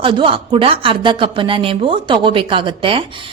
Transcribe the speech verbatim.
ಅದು ಕೂಡ ಅರ್ಧ ಕಪ್ಪನ್ನ ನೀವು ತಗೋಬೇಕಾಗತ್ತೆ.